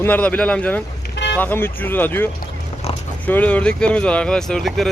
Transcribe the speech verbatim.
Bunlar da Bilal amcanın takım üç yüz lira diyor. Şöyle ördeklerimiz var arkadaşlar. Ördekleri